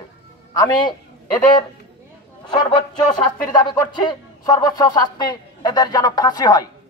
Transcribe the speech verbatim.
আমি এদের সর্বোচ্চ শাস্তির দাবি করছি, সর্বোচ্চ শাস্তি এদের যেন ফাঁসি হয়।